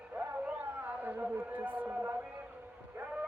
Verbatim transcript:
Araba itiyorsun.